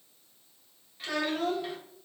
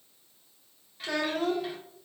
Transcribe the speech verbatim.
Mommy.